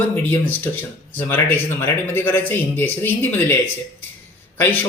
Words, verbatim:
Medium instruction, जर मराठी असेल तर मराठीमध्ये करायचं, हिंदी असेल तर हिंदीमध्ये लिहायचं. काही